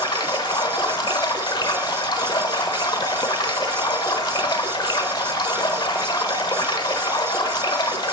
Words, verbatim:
(no speech)